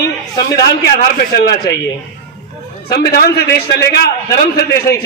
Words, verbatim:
संविधान के आधार पर चलना चाहिए। संविधान से देश चलेगा, धर्म से देश नहीं चलेगा।